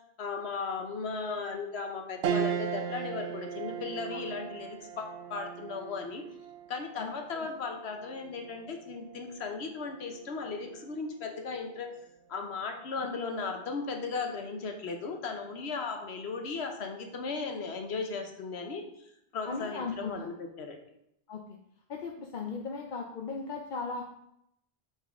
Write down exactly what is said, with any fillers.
ఆహ్, మా అమ్మ ఇంకా మా పెద్దవాళ్ళందరూ దెబ్బలాడేవారు కూడా. చిన్న పిల్లవి ఇలాంటి లిరిక్స్ పాడుతున్నావు అని. కానీ తర్వాత ఓకే. తర్వాత వాళ్ళకర్థమైందేంటంటే తిన్ తినకి సంగీతం అంటే ఇష్టం. ఆ లిరిక్స్ గురించి పెద్దగా ఇంట్రె ఆ మాటలు అందులో ఉన్న అర్థం పెద్దగా గ్రహించట్లేదు. తను ఓన్లీ ఆ మెలోడీ, ఆ సంగీతమే నే ఎంజాయ్ చేస్తుంది అని అని ప్రోత్సహించడం అంటున్నారు. మొదలుపెట్టారండి. ఓకే. అయితే ఇప్పుడు సంగీతమే కాకుండా ఇంకా చాలా